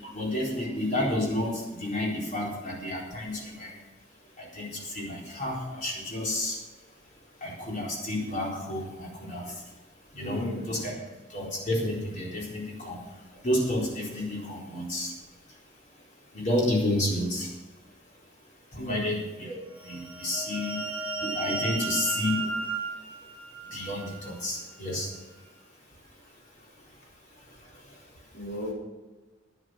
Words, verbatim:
But definitely, that does not deny the fact that there are times where I tend to feel like, ha, I should just, I could have stayed back home. I could have, you know, those kind of thoughts. Definitely, they definitely come. Those thoughts definitely come, but we don't even sweet. Provided we, we, we see, we, I tend to see beyond the thoughts. Yes. You know,